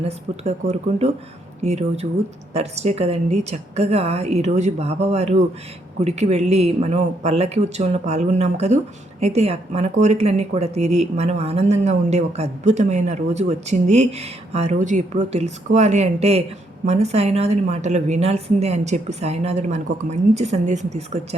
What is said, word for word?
మనస్ఫూర్తిగా కోరుకుంటూ ఈరోజు థర్స్డే కదండి, చక్కగా ఈరోజు బాబావారు గుడికి వెళ్ళి మనం పల్లకి ఉత్సవంలో పాల్గొన్నాం కదా. అయితే మన కోరికలన్నీ కూడా తీరి మనం ఆనందంగా ఉండే ఒక అద్భుతమైన రోజు వచ్చింది. ఆ రోజు ఎప్పుడో తెలుసుకోవాలి అంటే మన సాయినాథుని మాటలు వినాల్సిందే అని చెప్పి సాయినాథుడు మనకు ఒక మంచి సందేశం తీసుకొచ్చారు.